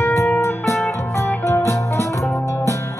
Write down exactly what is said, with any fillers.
(no speech)